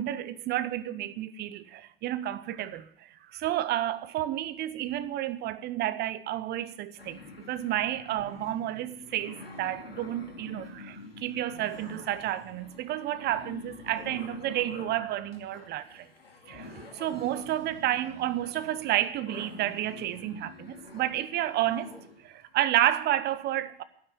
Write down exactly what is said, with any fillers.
It's not going to make me feel, you know, comfortable. So uh, for me it is even more important that I avoid such things, because my uh, mom always says that don't, you know, keep yourself into such arguments, because what happens is at the end of the day you are burning your blood, right? So most of the time, or most of us like to believe that we are chasing happiness, but if we are honest, a large part of our